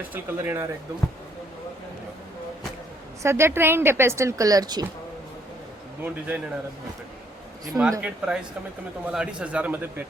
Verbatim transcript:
Pastel colour येणार आहे एकदम. सध्या ट्रेंड आहे पेस्टल कलरची. दोन डिझाईन येणार आहेत. ही मार्केट प्राइस कमीत कमी तुम्हाला अडीच हजार मध्ये भेटणार.